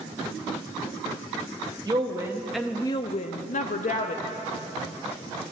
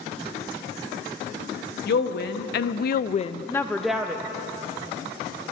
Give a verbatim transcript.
You'll win, and we'll win, never doubt it.